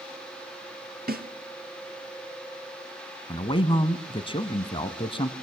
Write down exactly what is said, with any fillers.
And the way home, the children felt that some